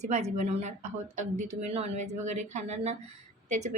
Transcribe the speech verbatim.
ची भाजी बनवणार आहोत. अगदी तुम्ही नॉनव्हेज वगैरे खाणार ना त्याच्यापेक्षा